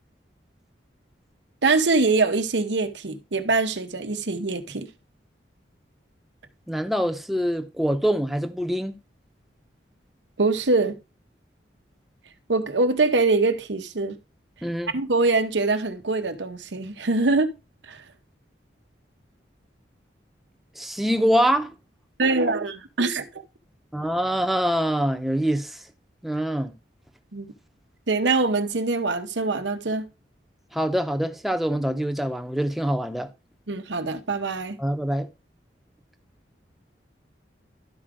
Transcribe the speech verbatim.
但是也有一些液体，也伴随着一些液体。难道是果冻还是布丁？不是，我我再给你一个提示，嗯，韩国人觉得很贵的东西。西瓜对了，啊，有意思。嗯，嗯对，那我们今天玩先玩到这。好的好的，下次我们找机会再玩，我觉得挺好玩的。嗯，好的，拜拜。好，拜拜。